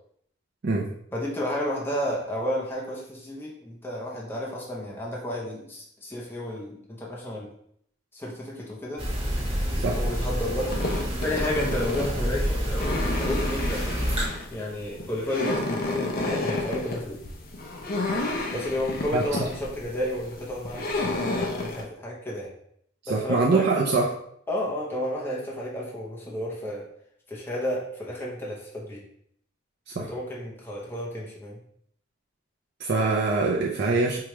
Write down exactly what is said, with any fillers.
امم. فدي بتبقى حاجة لوحدها، أولا حاجة كويسة في السي في. أنت واحد عارف أصلا، يعني عندك وعي بالسي اف اي والانترناشونال سيرتيفيكت وكده، صح. وبتحضر لك. تاني حاجة أنت لو رحت هناك قلت إن أنت يعني كواليفايد بس اللي هو مقابل طبعا شرط جزائي وإن أنت تقعد معاه حاجات كده يعني. بس صح، في ما الأول وفي عندهم حق الآخر بصراحة. اه اه طبعا الواحد هيصرف عليك ألف ونص دولار في في شهادة في الآخر أنت اللي هتستفاد بيها. أنت صح. ممكن تاخدها وتمشي، فاهم؟ ف... فهي